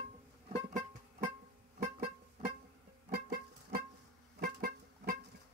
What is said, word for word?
(no speech)